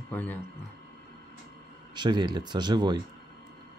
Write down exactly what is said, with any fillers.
Понятно. Шевелится, живой.